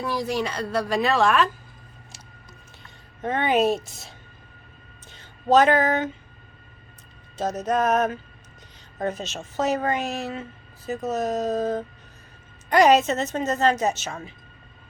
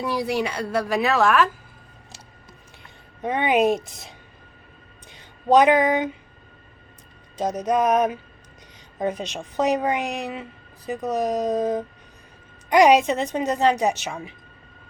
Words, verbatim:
I'm using the vanilla. All right. Water. Da da da. Artificial flavoring. Sucralose. Okay, so this one doesn't have dextron.